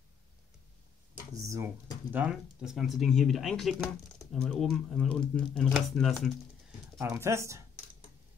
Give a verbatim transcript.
So, dann das ganze Ding hier wieder einklicken. Einmal oben, einmal unten einrasten lassen. Arm fest.